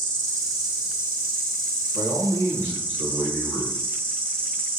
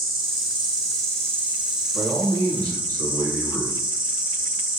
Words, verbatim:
By all means, said Lady Ruth.